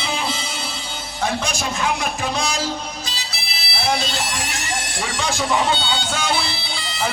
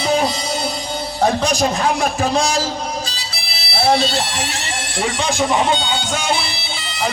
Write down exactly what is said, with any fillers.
الباشا محمد كمال اللي بيحييك، والباشا محمود عبزاوي